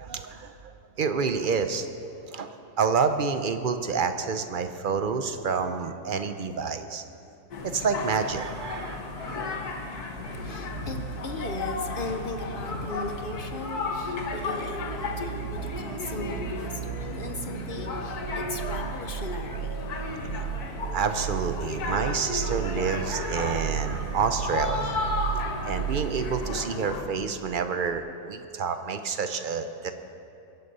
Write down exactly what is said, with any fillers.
It really is. I love being able to access my photos from any device. It's like magic. It is, and think about communication. Being able to video call someone across the world instantly, it's revolutionary. Absolutely. My sister lives in Australia, and being able to see her face whenever we talk makes such a difference.